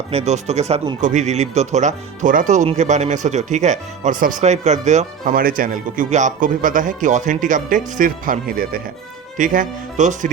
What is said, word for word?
अपने दोस्तों के साथ, उनको भी रिलीफ दो, थोड़ा थोड़ा तो उनके बारे में सोचो, ठीक है। और सब्सक्राइब कर दो हमारे चैनल को, क्योंकि आपको भी पता है कि ऑथेंटिक अपडेट सिर्फ हम ही देते हैं, ठीक है। तो